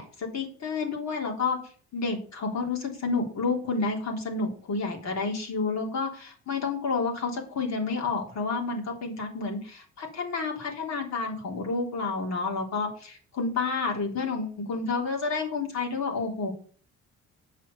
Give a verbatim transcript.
สติกเกอร์ด้วย แล้วก็เด็กเขาก็รู้สึกสนุก ลูกคุณได้ความสนุก ผู้ใหญ่ก็ได้ชิล แล้วก็ไม่ต้องกลัวว่าเขาจะคุยกันไม่ออก เพราะว่ามันก็เป็นการเหมือนพัฒนาพัฒนาการของลูกเราเนาะ แล้วก็คุณป้าหรือเพื่อนของคุณเขาก็จะได้ภูมิใจด้วยว่า โอ้โฮ